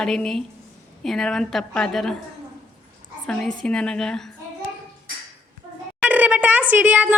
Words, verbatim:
ಮಾಡೀನಿ. ಏನಾರ ಒಂದು ತಪ್ಪಾದ್ರೆ ಕ್ಷಮಿಸಿ ನನಗೆ. ನೋಡ್ರಿ ಬೇಟ ಸಿಡಿ ಆದ